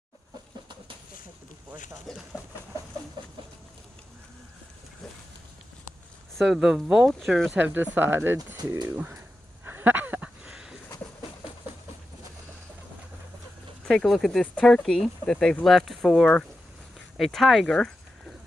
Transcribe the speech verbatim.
Just have to be forethought. So the vultures have decided to take a look at this turkey that they've left for a tiger.